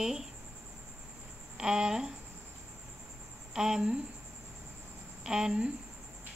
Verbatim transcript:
L M N